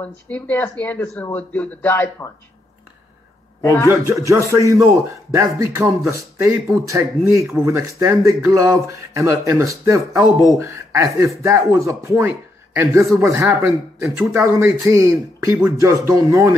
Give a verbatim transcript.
when Stephen Astley Anderson would do the dive punch. Well, ju ju just so you know, that's become the staple technique with an extended glove and a, and a stiff elbow, as if that was a point. And this is what happened in two thousand eighteen. People just don't know